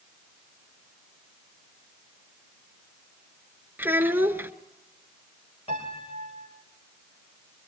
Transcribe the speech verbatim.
Honey,